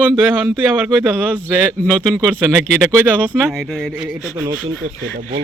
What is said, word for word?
বন্ধু এখন তুই আবার কইতাছস যে নতুন করছে নাকি, এটা কইতাছস না? এটা এটা তো নতুন করছে, এটা